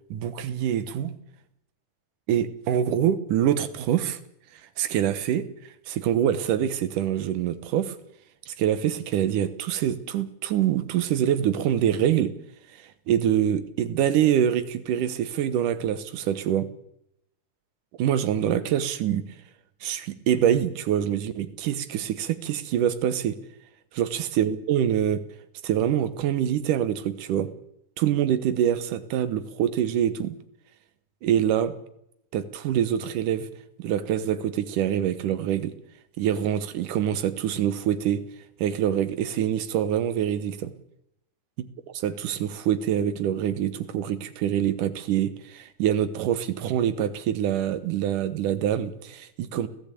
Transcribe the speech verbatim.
bouclier et tout. Et en gros, l'autre prof, ce qu'elle a fait, c'est qu'en gros, elle savait que c'était un jeu de notre prof. Ce qu'elle a fait, c'est qu'elle a dit à tous ses, tous tous- tous ses élèves de prendre des règles et de, et d'aller euh, récupérer ses feuilles dans la classe, tout ça, tu vois. Moi, je rentre dans la classe, je suis, je suis ébahi, tu vois. Je me dis, mais qu'est-ce que c'est que ça? Qu'est-ce qui va se passer? Genre, tu sais, c'était vraiment une, c'était vraiment un camp militaire, le truc, tu vois. Tout le monde était derrière sa table, protégé et tout. Et là, t'as tous les autres élèves de la classe d'à côté qui arrivent avec leurs règles. Ils rentrent, ils commencent à tous nous fouetter avec leurs règles. Et c'est une histoire vraiment véridique, hein. Ils commencent à tous nous fouetter avec leurs règles et tout pour récupérer les papiers. Il y a notre prof, il prend les papiers de la, de la, de la dame. Il commence